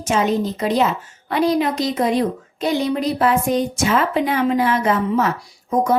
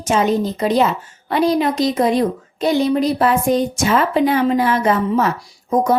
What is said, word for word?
ચાલી નીકળ્યા અને નક્કી કર્યું કે લીમડી પાસે ઝાપ નામના ગામમાં હુકમ